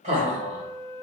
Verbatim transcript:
(no speech)